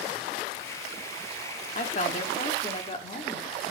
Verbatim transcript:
I fell there first when I got home.